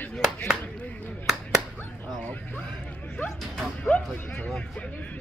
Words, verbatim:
Oh.